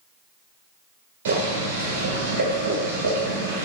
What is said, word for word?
(no speech)